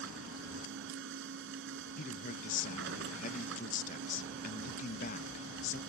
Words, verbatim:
Peter heard the sound of heavy footsteps, and looking back, saw